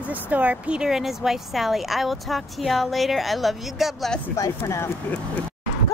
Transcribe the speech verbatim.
The store, Peter and his wife Sally. I will talk to y'all later. I love you. God bless. Bye for now.